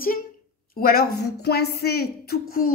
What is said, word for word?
ou alors vous coincez tout court